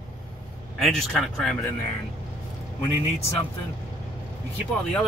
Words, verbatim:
and just kind of cram it in there. And when you need something, you keep all the other